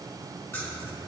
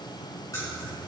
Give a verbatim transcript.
(no speech)